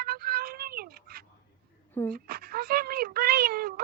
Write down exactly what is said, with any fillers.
Hmm. Kasi may brain